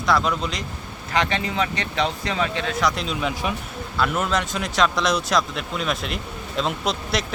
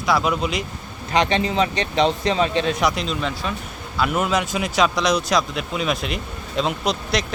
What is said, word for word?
আবারও বলি, Dhaka new market Gausia মার্কেটের সাথে নূর ম্যানশন, আর নূর ম্যানশনের চারতলায় হচ্ছে আপনাদের পূর্ণিমা শাড়ি, এবং প্রত্যেকটা